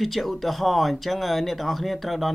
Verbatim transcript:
ជាឧទាហរណ៍អញ្ចឹងអ្នកទាំងអស់គ្នាត្រូវ